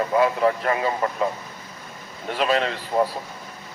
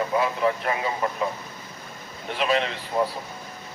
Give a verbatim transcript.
భారత రాజ్యాంగం పట్ల నిజమైన విశ్వాసం,